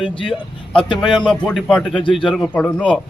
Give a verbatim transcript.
నుంచి అత్యవయమ పోటీపాటు కచేరీ జరగపడను